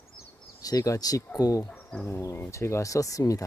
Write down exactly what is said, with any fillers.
제가 짓고 어, 제가 썼습니다.